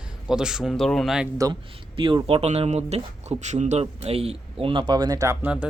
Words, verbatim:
কত সুন্দর ওনা, একদম পিওর কটনের মধ্যে খুব সুন্দর এই ওনা পাবেন। এটা আপনাদের